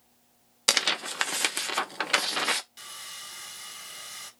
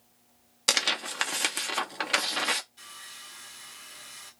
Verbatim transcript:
(no speech)